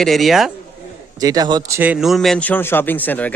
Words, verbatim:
Area যেটা হচ্ছে নূর mansion shopping centre.